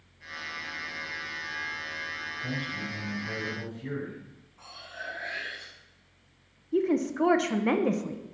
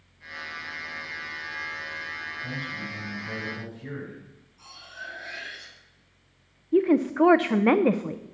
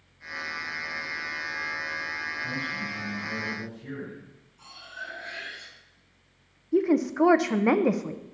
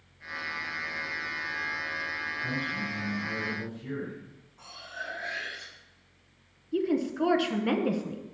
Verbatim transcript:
Tension and unbearable fury. You can score tremendously.